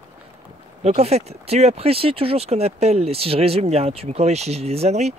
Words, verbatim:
Donc en fait, tu apprécies toujours ce qu'on appelle, si je résume bien, tu me corriges si j'ai des âneries,